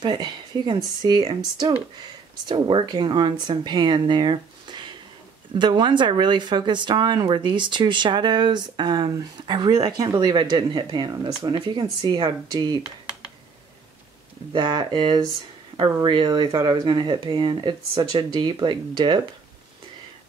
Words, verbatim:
But if you can see, I'm still, still working on some pan there. The ones I really focused on were these two shadows. Um, I really, I can't believe I didn't hit pan on this one. If you can see how deep that is, I really thought I was going to hit pan. It's such a deep, like, dip.